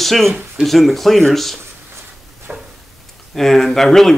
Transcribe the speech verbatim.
suit is in the cleaners, and I really